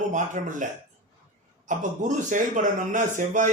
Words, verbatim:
மாற்றம் இல்லை. அப்போ குரு செயல்படணும்னா செவ்வாய்